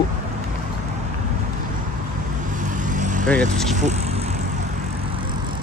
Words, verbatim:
Là, il y a tout ce qu'il faut.